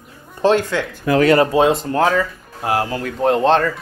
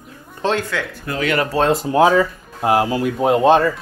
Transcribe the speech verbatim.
Perfect. Now we gotta boil some water. Uh, when we boil water,